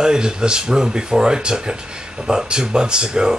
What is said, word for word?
in this room before I took it about two months ago.